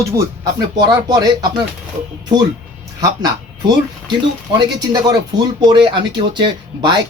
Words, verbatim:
মজবুত, আপনি পরার পরে আপনার ফুল হাফ না ফুল, কিন্তু অনেকে চিন্তা করে ফুল পরে আমি কি হচ্ছে বাইক